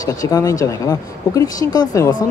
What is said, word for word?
しか違わないんじゃないかな。北陸新幹線はそん